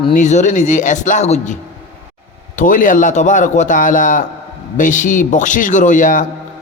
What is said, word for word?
নিজরে নিজে ইসলাহ গুজি থইলে আল্লাহ তাবারক ওয়া তাআলা বেশি বকশিশ গরইয়া